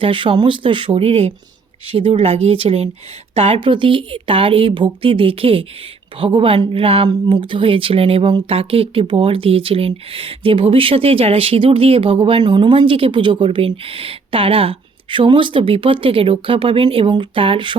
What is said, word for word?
তার সমস্ত শরীরে সিঁদুর লাগিয়েছিলেন। তার প্রতি তার এই ভক্তি দেখে ভগবান রাম মুগ্ধ হয়েছিলেন এবং তাকে একটি বর দিয়েছিলেন যে ভবিষ্যতে যারা সিঁদুর দিয়ে ভগবান হনুমানজিকে পুজো করবেন তারা সমস্ত বিপদ থেকে রক্ষা পাবেন এবং তার